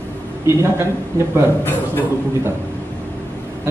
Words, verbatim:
ini akan nyebar ke seluruh tubuh kita.